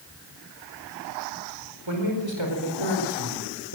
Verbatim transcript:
When we've discovered the third secret,